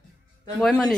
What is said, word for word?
Dann Wollen wir nicht.